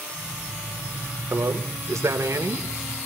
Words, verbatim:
Hello? Is that Annie?